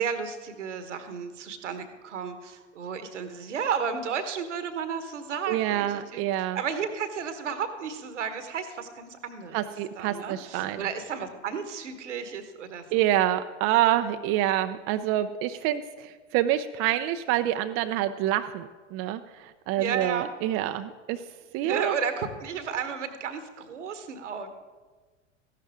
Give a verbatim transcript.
Sehr lustige Sachen zustande gekommen, wo ich dann s „Ja, aber im Deutschen würde man das so sagen.“ Und Ja, ja. aber hier kannst du das überhaupt nicht so sagen. Das heißt was ganz Passi anderes dann, passt ne? nicht rein. Oder ist da was Anzügliches oder so. Ja, ah, ja. Also, ich finde es für mich peinlich, weil die anderen halt lachen, ne? Ja, Also, ja. ja, ist ja. Oder gucken dich auf einmal mit ganz großen Augen.